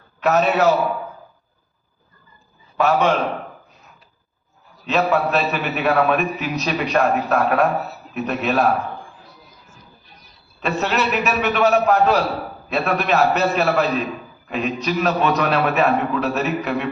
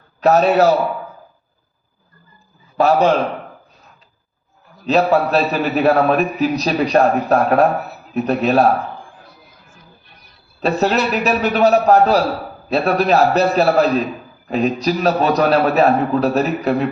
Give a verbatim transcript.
कारेगाव, बाबळ या पंचायत समिती गणामध्ये तीनशे पेक्षा अधिकचा आकडा तिथं गेला. ते सगळे डिटेल मी तुम्हाला पाठवल, याचा तुम्ही अभ्यास केला पाहिजे. हे चिन्ह पोहोचवण्यामध्ये आम्ही कुठेतरी कमी